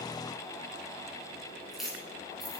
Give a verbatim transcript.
(no speech)